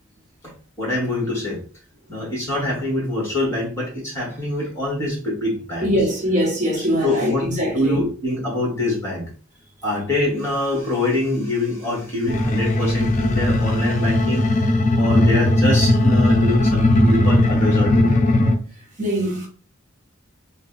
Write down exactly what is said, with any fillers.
What I'm going to say, uh, it's not happening with virtual bank, but it's happening with all these big, big banks. Yes, yes, yes, you are So, right. what do Exactly. you think about this bank? Are they now providing, giving or giving hundred percent in their online banking, or they are just uh, doing something because others are doing? They